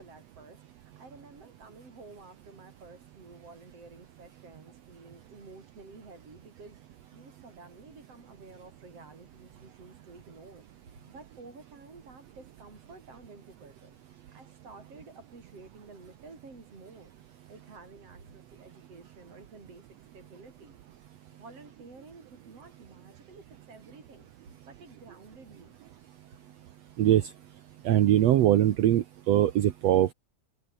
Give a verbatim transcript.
At first, I remember coming home after my first few volunteering sessions feeling emotionally heavy because you suddenly become aware of realities you choose to ignore. But over time, that discomfort turned into purpose. I started appreciating the little things more, like having access to education or even basic stability. Volunteering did not magically fix everything, but it grounded me. Yes, and you know, volunteering uh, is a powerful.